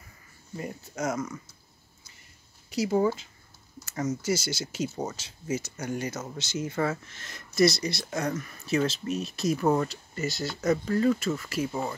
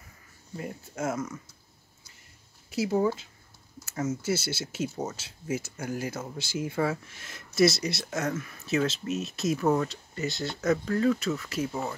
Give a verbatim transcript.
with um, keyboard, and this is a keyboard with a little receiver. This is a U S B keyboard. This is a Bluetooth keyboard.